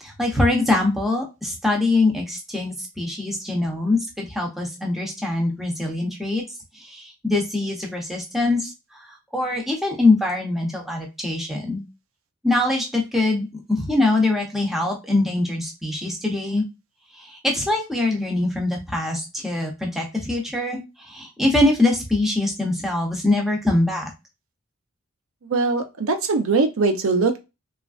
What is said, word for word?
Like, for example, studying extinct species genomes could help us understand resilient traits, disease resistance, or even environmental adaptation. Knowledge that could, you know, directly help endangered species today. It's like we are learning from the past to protect the future, even if the species themselves never come back. Well, that's a great way to look